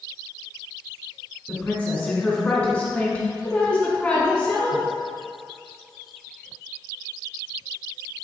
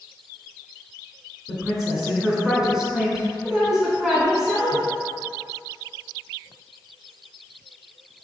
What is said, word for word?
The princess in her fright exclaimed, "That is the crab himself!"